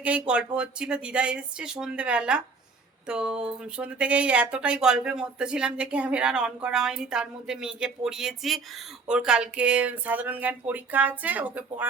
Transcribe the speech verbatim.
থেকেই গল্প হচ্ছিল, দিদা এসছে সন্ধেবেলা, তো সন্ধ্যে থেকেই এতটাই গল্পে মত্ত ছিলাম যে ক্যামেরার অন করা হয়নি। তার মধ্যে মেয়েকে পড়িয়েছি, ওর কালকে সাধারণ জ্ঞান পরীক্ষা আছে, ওকে পড়া